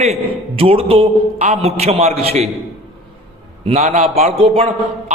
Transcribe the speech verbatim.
જોડતો આ મુખ્ય માર્ગ છે. નાના બાળકો પણ